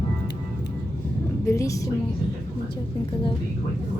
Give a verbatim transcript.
Белісімо, як він казав.